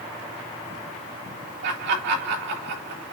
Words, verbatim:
(no speech)